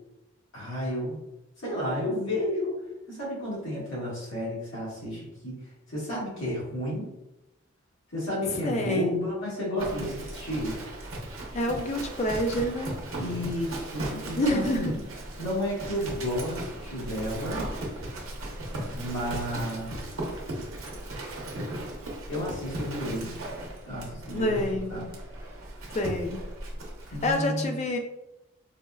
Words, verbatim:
Ah, eu, sei lá, eu vejo. Você sabe quando tem aquela série que você assiste que você sabe que é ruim, você sabe que é Sei. boba, mas você gosta de assistir? É o guilty pleasure, né? Isso. Então, assim, não é que eu gosto dela, mas eu assisto por isso. Eu assisto por isso, Sei, tá? sei. É, eu já tive